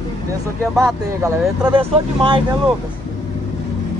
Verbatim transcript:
Pensou que ia bater, galera. Ele atravessou demais, né, Lucas?